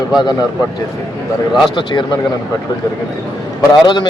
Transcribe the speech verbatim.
విభాగాన్ని ఏర్పాటు చేసి దానికి రాష్ట్ర చైర్మన్గా నన్ను పెట్టడం జరిగింది. మరి ఆ రోజు